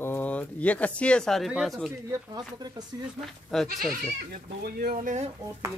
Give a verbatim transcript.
और ये कस्सी है सारे पांच बकरे? ये पांच बकरे कस्सी है इसमें। अच्छा अच्छा, ये दो ये वाले हैं और तीन